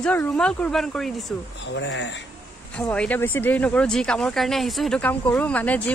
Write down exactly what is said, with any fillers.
জৰ ৰুমাল কুৰবান কৰি দিছো। হ'ব এটা বেছি দেৰি নকৰো, যি কামৰ কাৰণে আহিছো সেইটো কাম কৰো, মানে যি